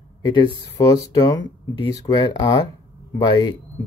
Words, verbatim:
it is first term d square r by